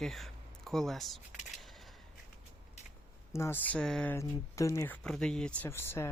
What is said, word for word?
колес. У нас е, до них продається все